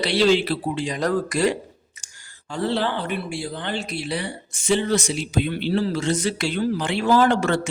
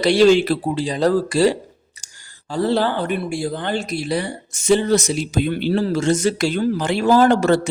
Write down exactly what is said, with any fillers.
கை வைக்கக்கூடிய அளவுக்கு அல்லாஹ் அவரினுடைய வாழ்க்கையில் செல்வ செழிப்பையும் இன்னும் ரிசுக்கையும் மறைவான புறத்தில்